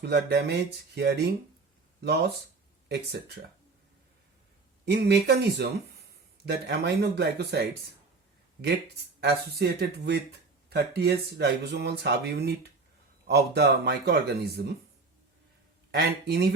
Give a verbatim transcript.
ocular damage, hearing loss, et cetera. In mechanism, that aminoglycosides gets associated with thirtieth ribosomal subunit of the microorganism and inhibit